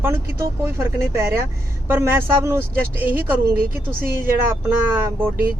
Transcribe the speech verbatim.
ਆਪਾਂ ਨੂੰ ਕਿਤੋਂ ਕੋਈ ਫਰਕ ਨਹੀਂ ਪੈ ਰਿਹਾ। ਪਰ ਮੈਂ ਸਭ ਨੂੰ ਸੁਜੈਸਟ ਇਹੀ ਕਰੂੰਗੀ ਕਿ ਤੁਸੀਂ ਜਿਹੜਾ ਆਪਣਾ ਬੋਡੀ